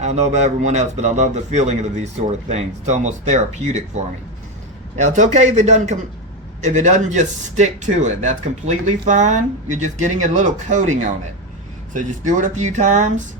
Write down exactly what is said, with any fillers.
I don't know about everyone else, but I love the feeling of these sort of things. It's almost therapeutic for me. Now, it's okay if it doesn't come, if it doesn't just stick to it. That's completely fine. You're just getting a little coating on it. So just do it a few times.